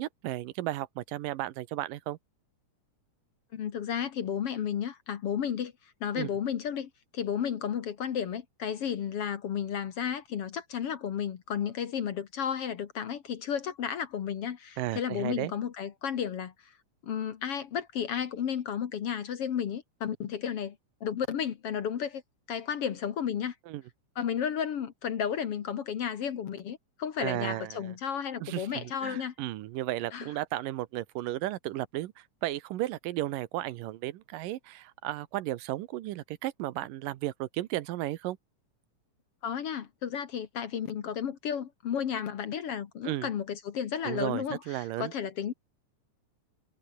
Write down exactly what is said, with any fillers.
nhất về những cái bài học mà cha mẹ bạn dành cho bạn hay không? Ừm, thực ra ấy thì bố mẹ mình nhá à, bố mình đi, nói về Ừm, bố mình trước đi, thì bố mình có một cái quan điểm ấy, cái gì là của mình làm ra ấy thì nó chắc chắn là của mình, còn những cái gì mà được cho hay là được tặng ấy thì chưa chắc đã là của mình nhá. à, Thế là cái bố hay mình đấy. có một cái quan điểm là, ừm, ai bất kỳ ai cũng nên có một cái nhà cho riêng mình ấy, và mình thấy cái điều này đúng với mình và nó đúng với cái cái quan điểm sống của mình nha. Ừm, Và mình luôn luôn phấn đấu để mình có một cái nhà riêng của mình ấy, không phải là nhà của chồng à. cho hay là của bố mẹ cho đâu nha. Ừm, như vậy là cũng đã tạo nên một người phụ nữ rất là tự lập đấy. Vậy không biết là cái điều này có ảnh hưởng đến cái, à, quan điểm sống cũng như là cái cách mà bạn làm việc rồi kiếm tiền sau này hay không? Có nha. Thực ra thì tại vì mình có cái mục tiêu mua nhà mà bạn biết là cũng Ừm, cần một cái số tiền rất là đúng lớn, rồi, đúng không? rất là Có lớn. thể là tính